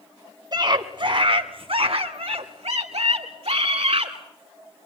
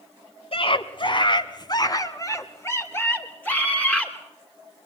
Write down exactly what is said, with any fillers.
(no speech)